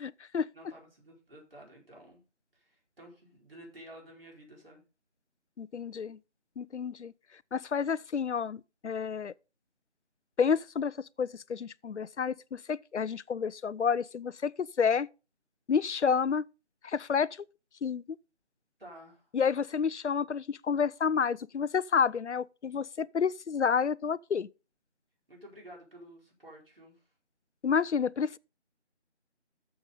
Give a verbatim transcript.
Não tava sendo deletada, então então deletei ela da minha vida, sabe. Entendi, entendi. Mas faz assim, ó, eh, pensa sobre essas coisas que a gente conversar e se você q a gente conversou agora e se você quiser, me chama, reflete um pouquinho Tá. e aí você me chama pra gente conversar mais, o que você sabe, né, o que você precisar eu tô aqui. Muito obrigado pelo suporte, viu. Imagina, preci